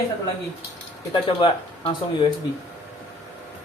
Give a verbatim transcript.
Satu lagi, kita coba langsung U S B.